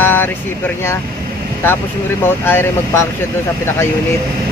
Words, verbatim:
receiver niya. Tapos yung remote ay magfunction doon sa pinaka-unit.